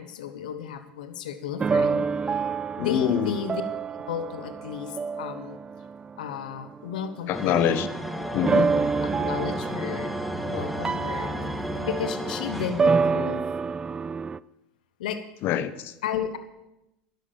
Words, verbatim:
So we only have one circle of friends. They they they were able to at least um uh welcome her, Acknowledge. Mm. acknowledge her, welcome her, because she did improve. Like Right. I